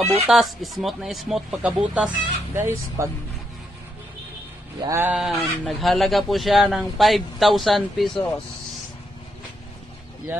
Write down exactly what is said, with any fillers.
Pagkabutas, smooth na smooth pagkabutas, guys. Pag yan, naghalaga po siya ng five thousand pesos. Yan.